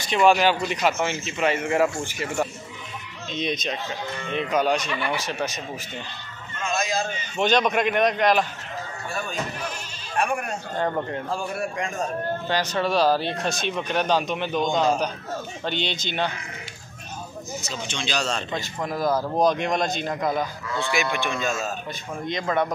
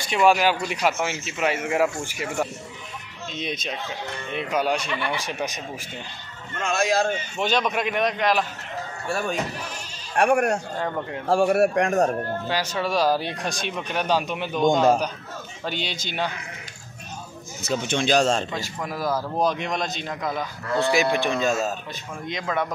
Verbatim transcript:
इसके बाद मैं आपको दिखाता हूँ इनकी प्राइस वगैरह पूछ के बता। ये चेक कर, ये काला शीना है, उससे पैसे पूछते हैं यार। वो जा बकरा कितने का काला बकरे बकरे बकरे पैंठ हज़ार पैंसठ हज़ार ये खसी बकरा, दांतों में दो दांत है। और ये चीना इसका पचवंजा हज़ार पचपन हज़ार वो आगे वाला चीना काला उसका ही पचवंजा हज़ार पचपन। ये बड़ा